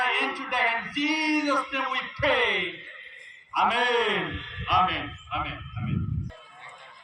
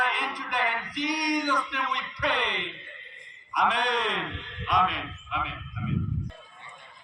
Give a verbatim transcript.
enter there. In Jesus' name we pray. Amen. Amen. Amen. Amen.